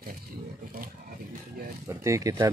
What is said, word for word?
Berarti kita